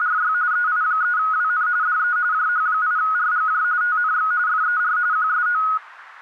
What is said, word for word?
(no speech)